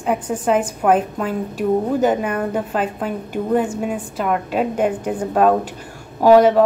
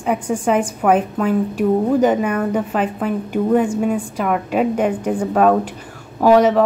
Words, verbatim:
Exercise five point two. The now the five point two has been started. That is about all about